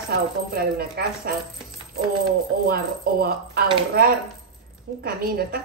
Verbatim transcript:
o compra de una casa o, o, o ahorrar un camino. Estas